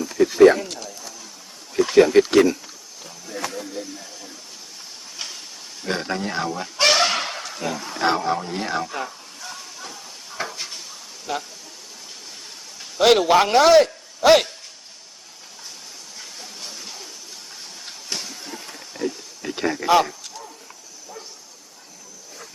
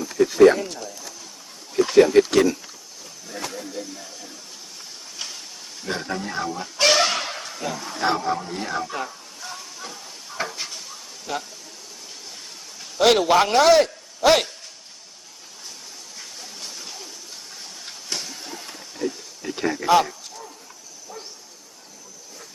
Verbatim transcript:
ผิดเสียงผิดเสียงผิดกินเออทางนี้เอาไว้เอาเอาอย่างนี้เอาเฮ้ยระวังเลยเฮ้ยไอ้แขกไอ้แขก